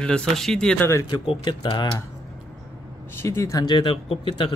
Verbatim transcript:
그래서 씨디에다가 이렇게 꽂겠다, 씨디 단자에다가 꽂겠다